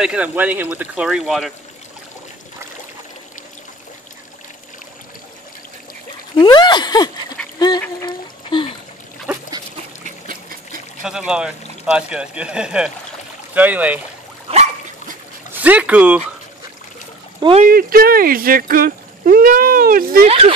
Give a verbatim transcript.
Because I'm wetting him with the chlorine water. Close it lower. Oh, that's good, that's good. So anyway. Ziku! What are you doing, Ziku? No, Ziku!